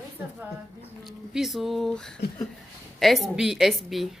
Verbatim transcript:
Oui, ça va, bisous. Bisous. S B, S B.